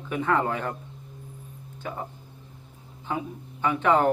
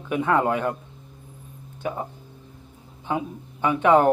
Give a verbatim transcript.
เกินห้าร้อยครับจะบางบางเจ้า